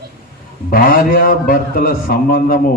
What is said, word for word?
భార్య భర్తల సంబంధము